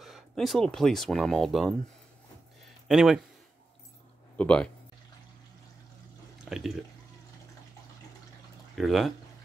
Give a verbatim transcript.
Nice little place when I'm all done. Anyway, bye-bye. I did it. Hear that?